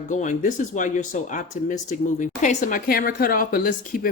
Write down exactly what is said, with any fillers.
going. This is why you're so optimistic moving. Okay, so my camera cut off, but let's keep it